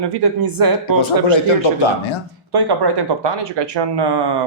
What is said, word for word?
Në vitet njëzet, po shte vështirë që të... Këto i ka bërë Ten Top Tani, që ka qenë